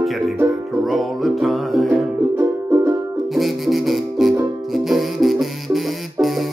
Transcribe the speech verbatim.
getting better all the time.